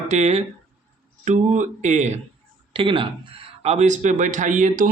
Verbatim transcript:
बटे टू ए, ठीक है ना। अब इस पे बैठाइए तो